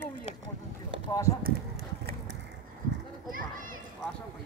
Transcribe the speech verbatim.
Есть, можно сделать. Паша. Опа. Паша, поехали.